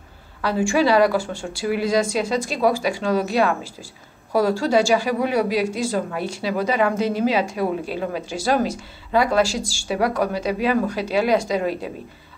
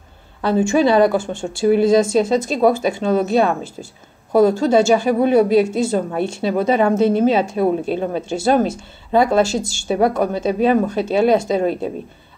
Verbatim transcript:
ანუ ჩვენ არაკოსმოსურ ცივილიზაციასაც კი გვაქვს ტექნოლოგია ამისთვის. ხოლო თუ დაჯახებული ობიექტის ზომა იქნებოდა რამდენიმე ათეული კილომეტრის ზომის, რა კლასშიც ჩნდება კომეტები ან მოხეტიალე ასტეროიდები.